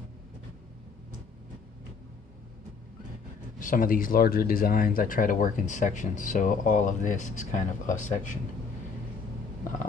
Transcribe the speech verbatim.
Some of these larger designs I try to work in sections, so all of this is kind of a section. Uh,